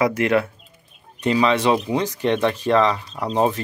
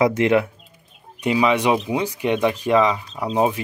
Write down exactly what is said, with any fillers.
cadeira tem mais alguns, que é daqui a, a nove